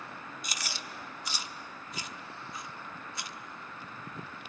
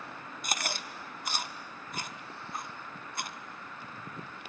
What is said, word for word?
(no speech)